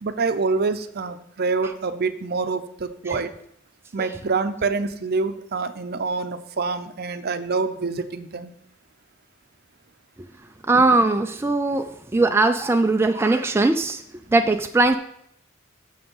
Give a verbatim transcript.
but I always uh, craved a bit more of the quiet. My grandparents lived uh, in on a farm, and I loved visiting them. Ah, so you have some rural connections that explain